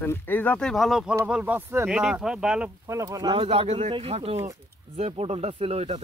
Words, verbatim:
এই জাতেই ভালো ফলাফল পাচ্ছেন না? ভালো ফলাফল আগে যে খাটো যে পটলটা ছিল ওইটা